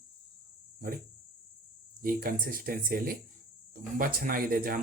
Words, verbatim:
ನೋಡಿ ಈ ಕನ್ಸಿಸ್ಟೆನ್ಸಿಯಲ್ಲಿ ತುಂಬ ಚೆನ್ನಾಗಿದೆ ಜಾಮ್.